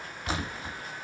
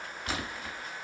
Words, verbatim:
(no speech)